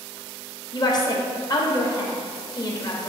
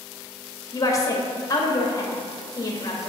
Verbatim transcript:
You are sick, out of your head, he interrupted.